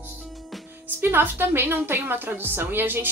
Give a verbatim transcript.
Spin-off também não tem uma tradução e a gente